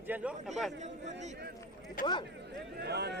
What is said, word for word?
Diyan, no? Labas. Igual.